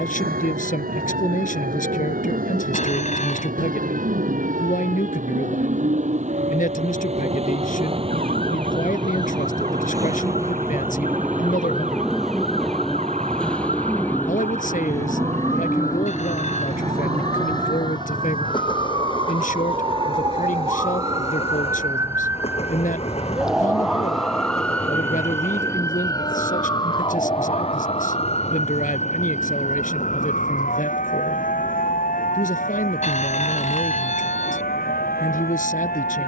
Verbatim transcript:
I should give some explanation of his character and history to Mister Peggotty, who I knew could be relied on, and that to Mister Peggotty should be quietly entrusted the discretion of advancing another hundred pound. All I would say is that I can go it long without your family coming forward to favor me, in short, with a parting shove of their cold shoulders, and that, upon the whole, I would rather leave England with such impetus as I possess, than derive any acceleration of it from that quarter. He was a fine-looking man when I married him, Trot, and he was sadly changed